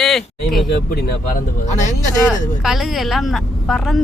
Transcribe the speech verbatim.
எப்படி நான் பறந்து போறேன். கழுகு எல்லாம் பறந்து